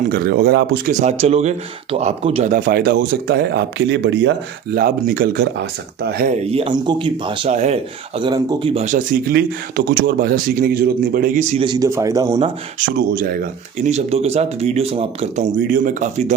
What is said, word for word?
कर रहे हो, अगर आप उसके साथ चलोगे तो आपको ज़्यादा फायदा हो सकता है, आपके लिए बढ़िया लाभ निकल कर आ सकता है। ये अंकों की भाषा है, अगर अंकों की भाषा सीख ली तो कुछ और भाषा सीखने की जरूरत नहीं पड़ेगी, सीधे सीधे फायदा होना शुरू हो जाएगा। इन्हीं शब्दों के साथ वीडियो समाप्त करता हूँ। वीडियो में काफ़ी